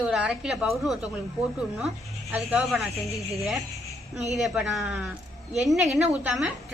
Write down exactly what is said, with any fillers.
ஒரு அரை kilo powder ஒருத்தவங்களுக்கு போட்டு விடணும். அதுக்காக இப்போ நான் செஞ்சுக்கிட்டு இருக்கிறேன். இதை இப்போ நான் எண்ணெய் எண்ணெய் ஊற்றாமல்